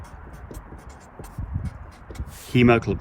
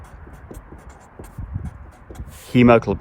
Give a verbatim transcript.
Hemoclub